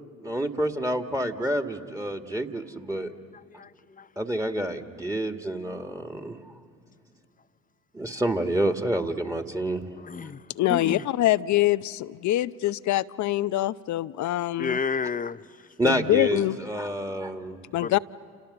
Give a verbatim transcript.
The only person I would probably grab is uh, Jacobs, but I think I got Gibbs and um, somebody else. I gotta look at my team. No, you don't have Gibbs. Gibbs just got claimed off the um. Yeah. Not Gibbs. Um, Montgomery.